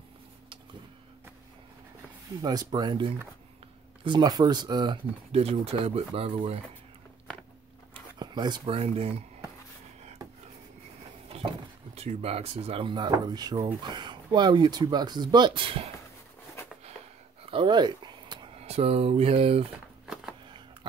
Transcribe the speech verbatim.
Nice branding. This is my first uh, digital tablet, by the way. Nice branding. Two boxes. I'm not really sure why we get two boxes, but all right. So we have